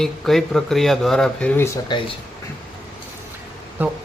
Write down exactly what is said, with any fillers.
કઈ પ્રક્રિયા દ્વારા ફેરવી શકાય છે? તો